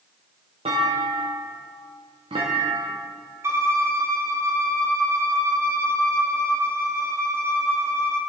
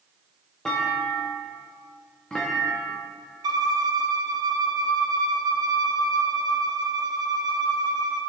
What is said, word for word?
(no speech)